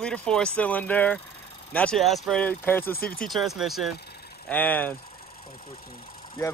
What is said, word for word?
liter four cylinder, naturally aspirated, paired to a C V T transmission, and twenty fourteen.